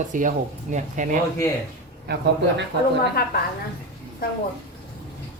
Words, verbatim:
เสียหกเนี่ยแค่นี้โอเคเอาขอเปิดนะขอเปิดนะลงมาค่าป่านะทั้งหมด